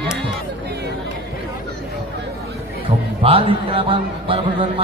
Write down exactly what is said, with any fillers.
Kembali ke lapangan para pemain